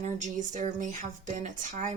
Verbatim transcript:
energies. There may have been a time